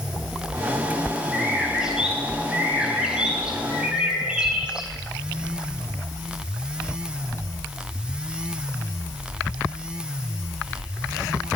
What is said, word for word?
(no speech)